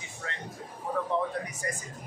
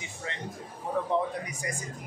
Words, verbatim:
different. What about the necessity